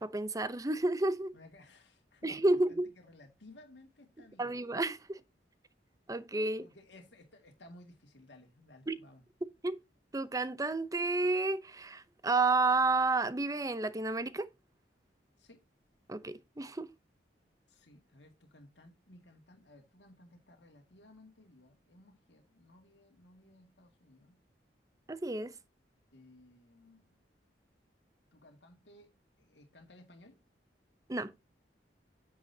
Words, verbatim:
para pensar. Fíjate que relativamente está bien. Arriba. Ok. Es, está, está muy difícil, dale, dale, vamos. ¿Tu cantante uh, vive en Latinoamérica? Sí. Ok. Sí, a ver, tu cantante, mi cantante, a ver, tu cantante está relativamente viva, es mujer, no vive, no vive en Estados Unidos. Así es. Eh, ¿Tu cantante eh, canta en español? No.